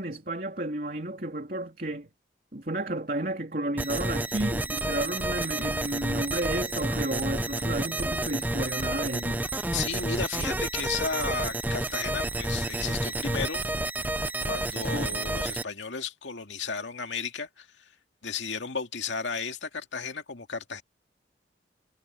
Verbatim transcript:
en España, pues me imagino que fue porque fue una Cartagena que colonizaron aquí, esperaron en el nombre de esta, o de un poquito de historia. Sí, mira, fíjate que esa Cartagena pues existió primero cuando los españoles colonizaron América, decidieron bautizar a esta Cartagena como Cartagena